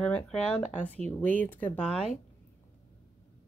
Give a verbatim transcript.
hermit crab as he waved goodbye.